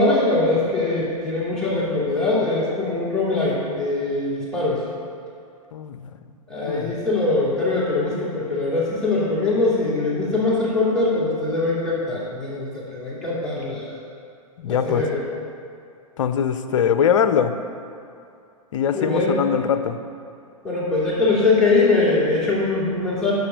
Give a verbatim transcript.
La verdad es que tiene mucha rejugabilidad, es como un roguelike de disparos. Ahí se lo encargo de que lo busquen porque la verdad sí se lo recomiendo. Si les gusta Monster Hunter, a usted le va a encantar. A mí me gusta, le va a encantar la, la ya pues. Entonces, este, voy a verlo. Y ya seguimos hablando el rato. Bueno, pues ya que lo cheque ahí, me echo un mensaje.